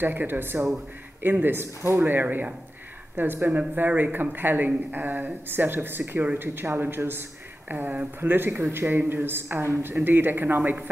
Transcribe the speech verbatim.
decade or so in this whole area, there's been a very compelling uh, set of security challenges, uh, political changes, and indeed economic